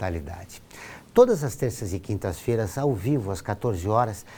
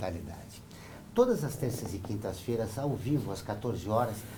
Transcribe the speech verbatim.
Todas as terças e quintas-feiras, ao vivo, às quatorze horas,